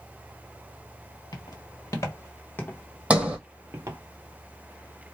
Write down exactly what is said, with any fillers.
(no speech)